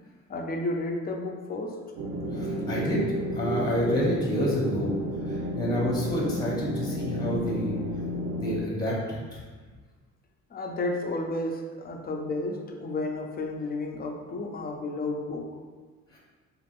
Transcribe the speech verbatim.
Uh, did you read the book first? I did. Uh, I read it years ago, and I was so excited to see how they they adapt it. Uh, that's always uh, the best when a film living up to a beloved book.